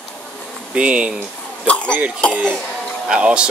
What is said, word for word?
being the weird kid, I also